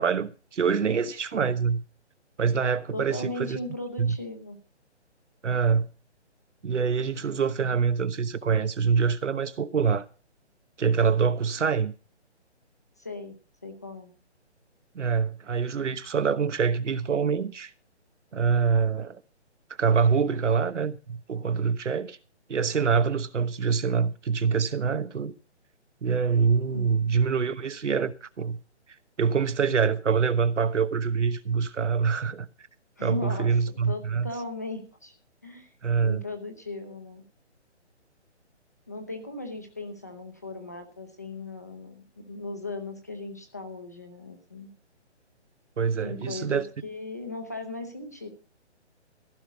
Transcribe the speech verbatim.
trabalho que hoje nem existe mais, né? Mas na época parecia que fazia Totalmente sentido. improdutivo. Ah, e aí a gente usou a ferramenta, não sei se você conhece, hoje em dia acho que ela é mais popular, que é aquela DocuSign. Sei, sei qual é. É, aí o jurídico só dava um check virtualmente, ficava a rúbrica lá, né, por conta do check, e assinava nos campos de assinar, que tinha que assinar e tudo. E aí diminuiu isso e era, tipo, eu como estagiário, ficava levando papel para o jurídico, buscava, ficava conferindo os Nossa, contratos. totalmente improdutivo, né? Não tem como a gente pensar num formato assim no- nos anos que a gente está hoje, né? Assim, Pois é, tem isso deve coisas ter, que não faz mais sentido.